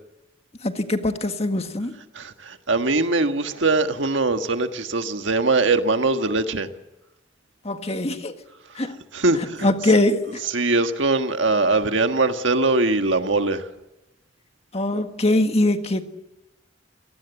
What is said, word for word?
¿A ti qué podcast te gusta? A mí me gusta uno, suena chistoso, se llama Hermanos de Leche. Ok, ok, Sí, es con ah, Adrián Marcelo y La Mole. ok. ¿Y de qué